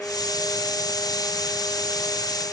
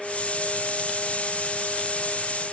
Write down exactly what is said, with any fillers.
(no speech)